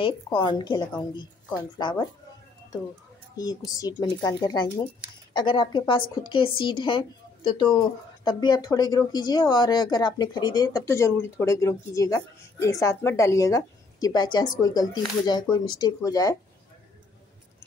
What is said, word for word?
एक कॉर्न के लगाऊंगी, कॉर्नफ्लावर। तो ये कुछ सीड में निकाल कर लाई हूँ। अगर आपके पास खुद के सीड हैं तो तो तब भी आप थोड़े ग्रो कीजिए, और अगर आपने ख़रीदे तब तो ज़रूरी थोड़े ग्रो कीजिएगा, एक साथ मत डालिएगा कि बाई चांस कोई गलती हो जाए, कोई मिस्टेक हो जाए।